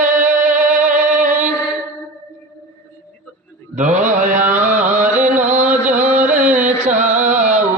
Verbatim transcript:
দয়ার নজরে চাও